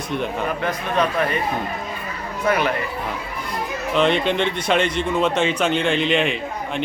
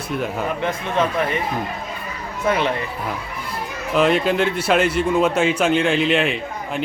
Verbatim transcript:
अभ्यासला जात आहे, चांगला आहे. हां, एकंदरीत शाळेची गुणवत्ता ही चांगली राहिलेली आहे आणि